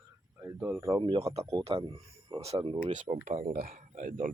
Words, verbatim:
Idol Romeo Katakutan, San Luis, Pampanga. Idol